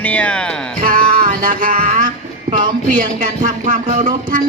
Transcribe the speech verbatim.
เนี่ยค่ะนะคะพร้อมเพรียงกันทำความเคารพท่าน